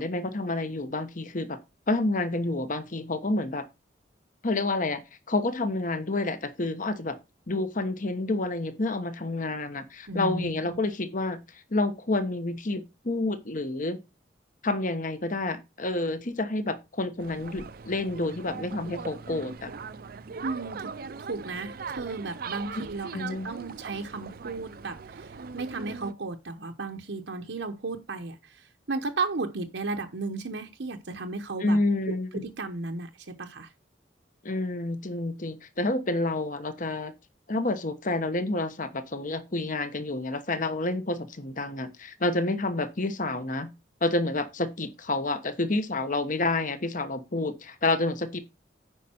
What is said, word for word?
ได้ไหม เขาทำอะไรอยู่ บางทีคือแบบก็ทำงานกันอยู่อะ บางทีเขาก็เหมือนแบบ เขาเรียกว่าอะไรอะ เขาก็ทำงานด้วยแหละ แต่คือเขาอาจจะแบบดูคอนเทนต์ ดูอะไรอย่างเงี้ย เพื่อเอามาทำงานน่ะ เรา อย่างเงี้ย เราก็เลยคิดว่า เราควรมีวิธีพูด หรือทำยังไงก็ได้อะ เออ ที่จะให้แบบคนคนนั้นหยุดเล่น โดยที่แบบไม่ทำให้เขาโกรธอะ อืม ถูกนะ คือแบบบางทีเราออืาจจะต้องม ใช้คำพูดแบบไม่ทำให้เขาโกรธ แต่ว่าบางทีตอนที่เราพูดไปอะ มันก็ต้องหงุดหงิดในระดับหนึ่ง ใช่ไหม ที่อยากจะทำให้เขาอืแบบหยุดพฤติม กรรมนั้นน่ะ ใช่เปล่าคะ? อืม จริง ๆ แต่ถ้าเกิดเป็นเราอะ เราจะ ถ้าเผื่อสมมุติแฟนเราเล่นโทรศัพท์ แบบสมมุติอะคุยงานกันอยู่ อย่างเงี้ย แล้วแฟนเราเล่นโทรศัพท์เสียงดังอะ เราจะไม่ทำแบบพี่สาวนะ เราจะเหมือนแบบสะกิดเขาอะ แต่คือพี่สาวเราไม่ได้ไง พี่สาวเราพูด แต่เราจะเหมือนสะกิด